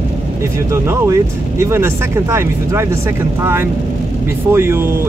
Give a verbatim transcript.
If you don't know it, even a second time, if you drive the second time before you